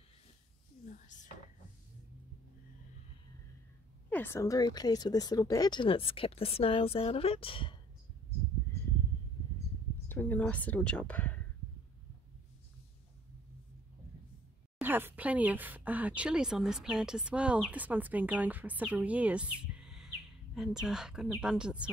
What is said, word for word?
Nice. Yes, I'm very pleased with this little bed, and it's kept the snails out of it. It's doing a nice little job. I have plenty of uh, chilies on this plant as well. This one's been going for several years, and uh, got an abundance of